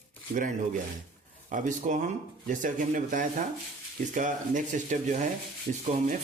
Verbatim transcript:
Grind हो गया है। अब इसको हम, जैसा कि हमने बताया था, इसका नेक्स्ट स्टेप जो है, इसको हमें